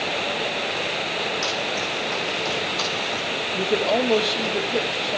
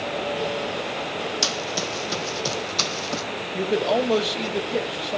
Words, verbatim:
You could almost see the pitch.